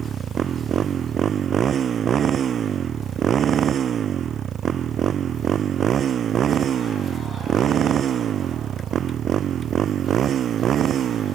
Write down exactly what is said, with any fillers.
(no speech)